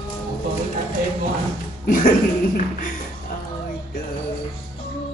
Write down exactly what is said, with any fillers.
Tôi ăn thêm ngon.